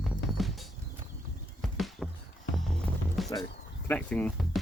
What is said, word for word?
So connecting